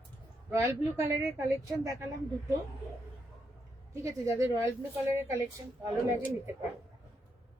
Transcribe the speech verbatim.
Royal blue কালারের collection দেখালাম দুটো, ঠিক আছে? যাদের রয়্যাল ব্লু কালারের কালেকশন ভালো লাগে নিতে পারো।